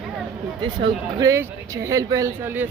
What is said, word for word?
इथे सगळे चहल पहल चालू आहे.